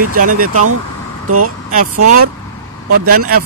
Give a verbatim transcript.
जाने देता हूँ। तो एफ फोर और देन एफ